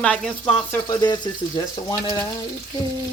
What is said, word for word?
Not getting sponsored for this. This is just a one that I repeat.